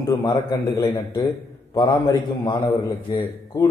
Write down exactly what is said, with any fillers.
மூன்று மரக்கன்றுகளை நட்டு பராமரிக்கும் மாணவர்களுக்கு கூட